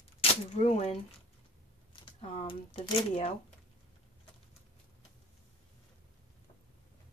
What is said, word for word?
ruin um, the video.